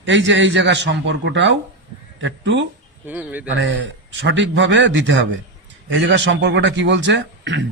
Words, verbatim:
এই যে এই জায়গার সম্পর্কটাও একটু মানে সঠিকভাবে দিতে হবে। এই জায়গার সম্পর্কটা কি বলছে